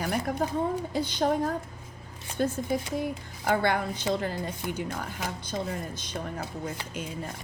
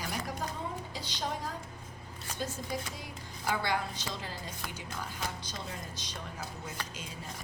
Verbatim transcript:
dynamic of the home is showing up specifically around children, and if you do not have children, it's showing up within